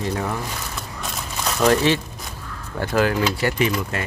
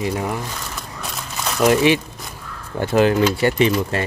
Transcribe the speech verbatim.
thì nó hơi ít, và thôi mình sẽ tìm một cái